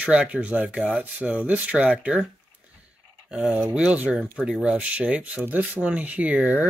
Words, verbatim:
tractors I've got. So this tractor, uh, wheels are in pretty rough shape. So this one here